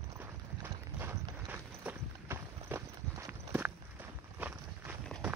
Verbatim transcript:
(no speech)